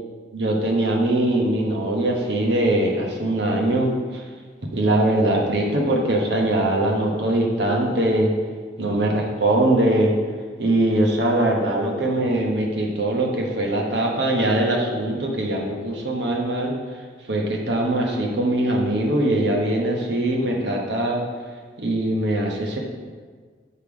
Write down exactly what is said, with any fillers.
Yo tenía mi, mi novia así de hace un año y la verdad triste porque, o sea, ya la noto distante, no me responde y, o sea, la verdad lo que me, me quitó lo que fue la tapa ya del asunto, que ya me puso mal, mal, fue que estábamos así con mis amigos y ella viene así, me trata y me hace